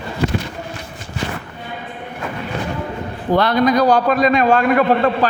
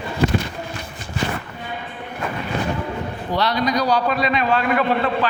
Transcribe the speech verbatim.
वाघ नखं वापरले नाही, वाघ नखं फक्त